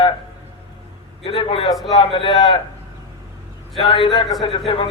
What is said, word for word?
ਇਹਦੇ ਕੋਲੇ ਅਸਲਾ ਮਿਲਿਆ ਜਾਂ ਇਹਦਾ ਕਿਸੇ ਜਥੇਬੰਦੀ